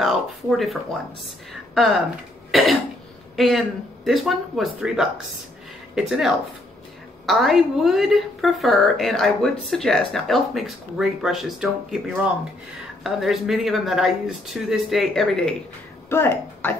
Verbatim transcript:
about four different ones. Um, and this one was three bucks. It's an e l f. I would prefer, and I would suggest, now e l f makes great brushes, don't get me wrong. Um, there's many of them that I use to this day, every day. But I